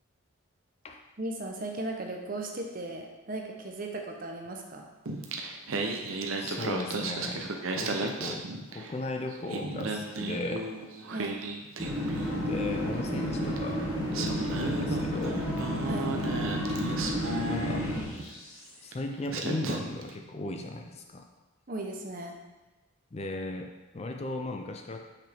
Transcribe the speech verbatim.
みーさん、最近なんか旅行してて、何か気づいたことありますか？ Hej, jag gillar inte att そうで prata す så jag ね。ska sjunga 僕、istället. 国内旅行が好 Himlen き är で、blå, はい。skyn inte in blå で、温泉地とか行く som ん när ですけど、はい。barnen är små. なんか、最近やっぱインバウ Slut. ンドが結構多いじゃないですか。多いですね。で、割とまあ昔から